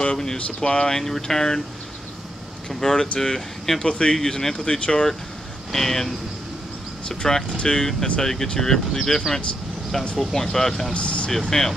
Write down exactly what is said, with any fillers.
When you supply and you return, convert it to empathy, use an empathy chart, and subtract the two. That's how you get your empathy difference times four point five times C F M.